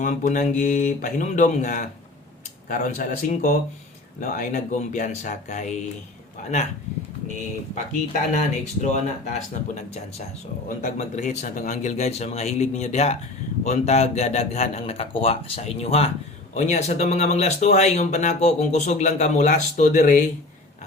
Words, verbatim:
Naman po nang gipahinumdom nga karon sa alas singko no ay nagkumpiyansa kay paana ni pakita na ni extra na taas na po nagtsansa. So untag mag-reheats na tong angle guide sa mga hilig ninyo diha. Untag daghan ang nakakuha sa inyo ha. Onya sa tong mga manglastuhay ng panako kung kusog lang ka mo lasto dire